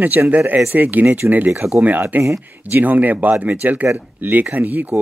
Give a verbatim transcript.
कृष्णचंद्र ऐसे गिने चुने लेखकों में आते हैं जिन्होंने बाद में चलकर लेखन ही को